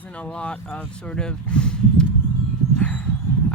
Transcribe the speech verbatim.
And a lot of sort of